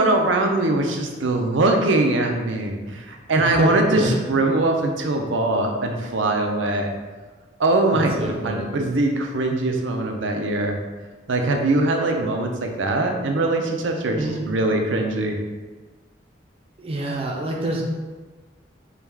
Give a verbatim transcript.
around me was just looking at me, and I wanted to shrivel up into a ball and fly away. Oh my god, it was the cringiest moment of that year. Like, have you had like moments like that in relationships, or just really cringy? Yeah, like there's